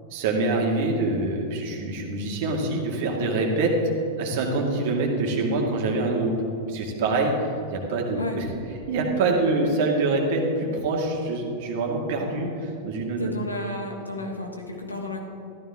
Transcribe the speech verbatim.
Ça m'est arrivé de parce que je suis je suis musicien aussi, de faire des répètes à cinquante kilomètres de chez moi quand j'avais un groupe. Parce que c'est pareil, il y a pas de Ouais. il y a pas de salle de répète plus proche, je je suis vraiment perdu dans une Tu dans la dans la enfin, tu quelque part dans la